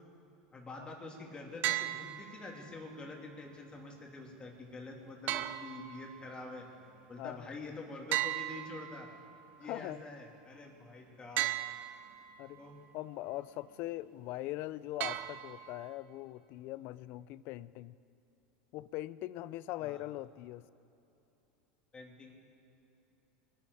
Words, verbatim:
और बात बात में उसकी गर्दन ऐसे घूमती थी ना, जिससे वो गलत इंटेंशन समझते थे उसका, कि गलत मतलब उसकी नीयत खराब है। बोलता हाँ भाई ये तो मर्दों को भी नहीं छोड़ता, ये ऐसा है। अरे भाई साहब। अरे तो और, म- और सबसे वायरल जो आज तक होता है वो होती है मजनू की पेंटिंग। वो पेंटिंग हमेशा वायरल हाँ होती है उसकी। पेंटिंग